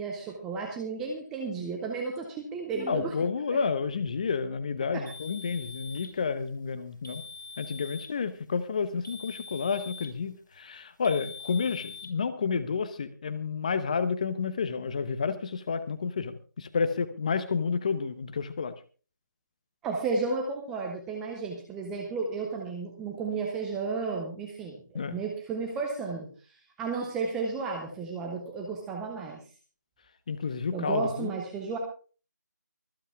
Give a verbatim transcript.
É chocolate, ninguém entendia. Eu também não tô te entendendo. Não, o povo, não, hoje em dia, na minha idade, o povo entende. Ninguém fica resmungando, não. Antigamente, ficava falando assim, você não come chocolate, não acredito. Olha, comer, não comer doce é mais raro do que não comer feijão. Eu já ouvi várias pessoas falar que não comem feijão. Isso parece ser mais comum do que o, do que o chocolate. É, o feijão eu concordo, tem mais gente. Por exemplo, eu também não não comia feijão, enfim, eu É. meio que fui me forçando. A não ser feijoada. Feijoada eu, eu gostava mais. Inclusive o Eu caldo, gosto viu? mais de feijoada.